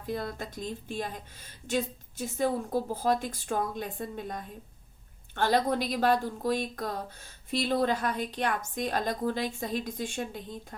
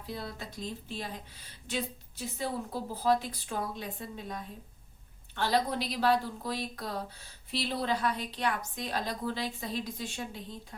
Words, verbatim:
काफ़ी ज़्यादा तकलीफ दिया है, जिस जिससे उनको बहुत एक स्ट्रॉन्ग लेसन मिला है। अलग होने के बाद उनको एक फील हो रहा है कि आपसे अलग होना एक सही डिसीजन नहीं था।